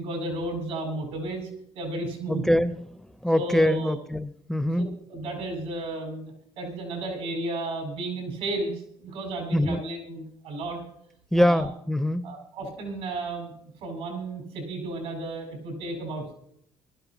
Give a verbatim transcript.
because the roads are motorways, they are very smooth. Okay. Okay. So, Okay. Mm-hmm. so that is um, that is another area. Being in sales, because I've been Mm-hmm. traveling a lot. Uh, Yeah. Mm-hmm. uh, Often uh, from one city to another, it would take about